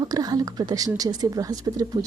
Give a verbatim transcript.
నవగ్రహాలకు ప్రదక్షిణ చేసి బృహస్పతి పూజ